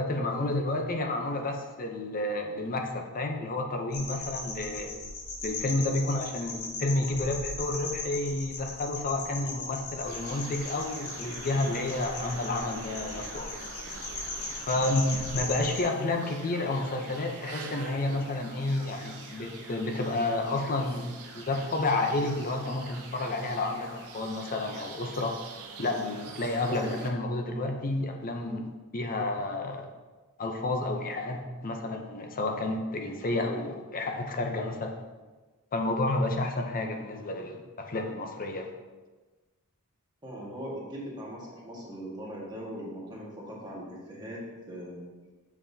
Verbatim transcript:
اللي معموله دلوقتي هي معموله بس للمكسب، فاهم؟ اللي هو الترويج مثلا للفيلم ده بيكون عشان الفيلم يجيب ربح، والربح يدخله سواء كان للممثل او للمنتج او للجهه اللي هي عامله العمل ده نفسه. فما بقاش في افلام كتير او مسلسلات تحس ان هي مثلا ايه يعني بتبقى اصلا ده طابع عائلي اللي هو انت ممكن تتفرج عليها لو عندك اطفال مثلا او اسره. لا، تلاقي اغلب الافلام الموجوده دلوقتي افلام فيها الفاظ او ايحاءات مثلا سواء كانت جنسيه او ايحاءات خارجه مثلا. فالموضوع ما بقاش احسن حاجه بالنسبه للافلام المصريه. اه، هو الجيل بتاع مسرح مصر اللي طالع ده والمعتمد فقط على الإفيهات، آه،